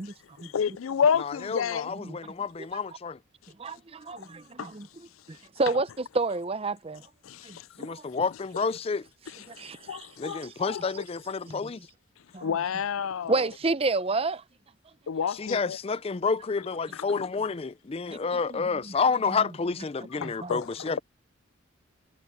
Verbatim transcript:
If you want nah, to, hell gang. No. I was waiting on my baby mama trying. So what's the story? What happened? He must have walked in, bro. Shit. Nigga and punched that nigga in front of the police. Wow. Wait, she did what? She had snuck in bro crib at like four in the morning. And then uh uh, so I don't know how the police ended up getting there, bro. But she had.